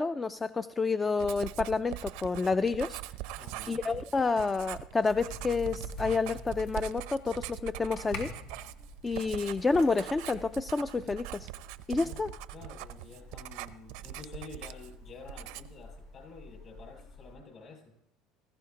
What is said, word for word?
nos ha construido el Parlamento con ladrillos y ahora cada vez que es- hay alerta de maremoto todos nos metemos allí y ya no muere gente, entonces somos muy felices. Y ya está. Claro, como que ya están, incluso ellos ya llegaron al punto de aceptarlo y de prepararse solamente para eso.